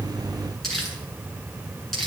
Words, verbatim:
(no speech)